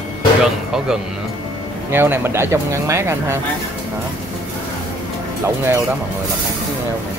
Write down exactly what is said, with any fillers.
Gừng, có gừng nữa. Nghêu này mình để trong ngăn mát anh ha. Đó. Lẩu nghêu đó mọi người, làm ăn cái nghêu này.